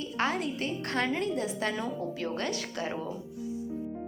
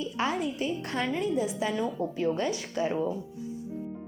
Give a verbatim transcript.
આ રીતે ખાંડણી દસ્તાનો ઉપયોગ જ કરવો.